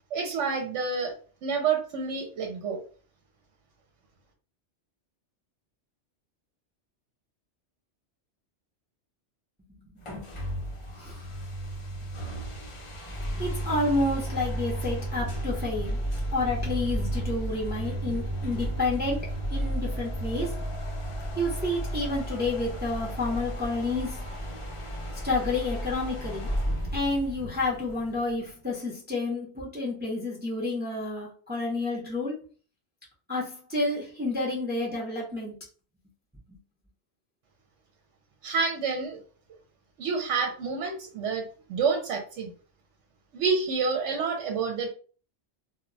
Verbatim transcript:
It's like the never fully let go. It's almost like they set up to fail, or at least to remain in- independent in different ways. You see it even today with uh, former colonies struggling economically. And you have to wonder if the system put in places during uh, colonial rule are still hindering their development. And then you have moments that don't succeed. We hear a lot about the